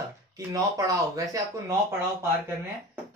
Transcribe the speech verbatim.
कि नौ पड़ाव, वैसे आपको नौ पड़ाव पार करने हैं।